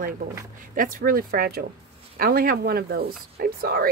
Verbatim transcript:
label. That's really fragile. I only have one of those. I'm sorry.